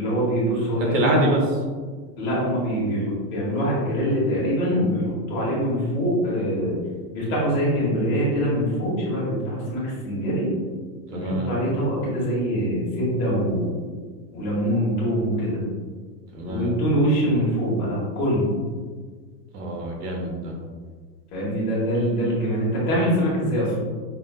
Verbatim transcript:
اللي هو بيدوس هو ده في كده. العادي بس. لا، هما بي بيحط بيعملوه على الجريل تقريبا، وبيحطوه عليه من فوق، آه بيفتحوا زي المراية كده من فوق، شبه اللي بيفتحوا السمك السنجاري، ويحطوا تمام. عليه طبقة كده زي زبدة و... وليمون وتوم وكده، تمام. ويدوله وش من فوق بقى وكل. اه جامد ده. فاهمني؟ ده ده ال- ده الجمال. انت بتعمل سمك ازاي اصلا؟